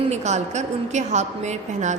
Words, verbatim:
निकालकर उनके हाथ में पहना